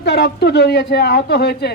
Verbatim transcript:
রক্ত জড়িয়েছে, আহত হয়েছে।